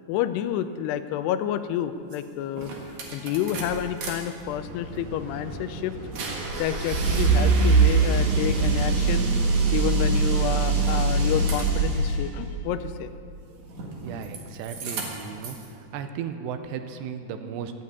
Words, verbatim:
What do you like? Uh, what about you? Like, uh, do you have any kind of personal trick or mindset shift that actually helps you make, uh, take an action even when you uh, uh, your confidence is shaky? What do you say? Yeah, exactly. You know, I think what helps me the most